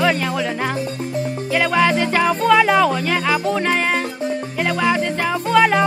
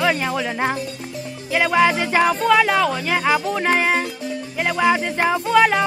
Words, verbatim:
Onya wolona. Yele wazi ta fuala onye abuna ya. Yele wazi ta fuala